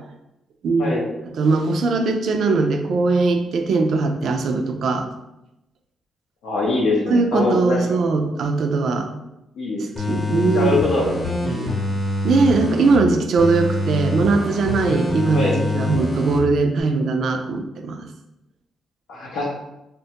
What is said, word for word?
うん、はい。あと、まあ、子育て中なので公園行ってテント張って遊ぶとか、ああ、いいですね。そういうこあ、もうとを、なんか、そう、アウトドアいいですね。好き。うめっちゃアウトん。ドアだと楽しいです。ねえ、なんか今の時期ちょうどよくて、真夏じゃない今の時期はい。は本当ゴールデンタイムだなと思ってます。あ、た